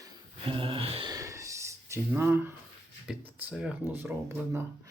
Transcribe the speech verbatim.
Стіна під цеглу зроблена.